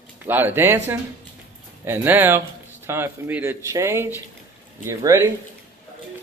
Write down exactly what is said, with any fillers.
A lot of dancing. And now it's time for me to change, get ready